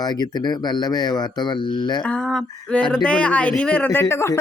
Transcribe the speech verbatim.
ഭാഗ്യത്തിന് നല്ല വേവാത്ത നല്ല വെറുതെ അരി വെറുതെ